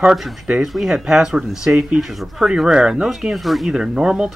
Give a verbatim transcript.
cartridge days, we had password and save features were pretty rare, and those games were either normal